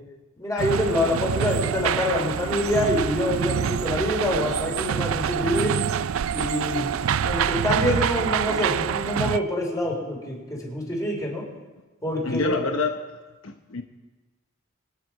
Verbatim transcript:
Mira, yo tengo la posibilidad de quitar la carga a mi familia y yo, yo me quito la vida o hasta ahí no me quiero vivir. Y, y también no, no, no, no, no veo por ese lado que, que se justifique, ¿no? Porque... Yo la verdad...